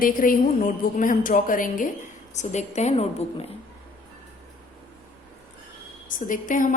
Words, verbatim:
देख रही हूँ नोटबुक में हम ड्रॉ करेंगे। सो देखते हैं नोटबुक में। सो देखते हैं हम